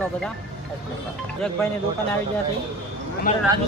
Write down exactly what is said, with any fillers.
બધા જગભાઈ ની દુકાન આવી ગયા છે અમારે રાજુ